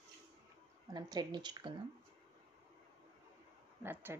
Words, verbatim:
మనం థ్రెడ్ని చుట్టుకుందాం. ఇలా థ్రెడ్